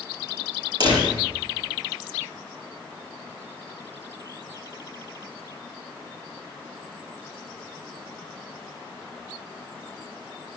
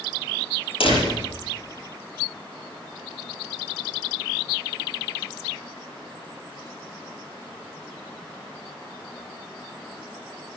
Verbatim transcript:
(no speech)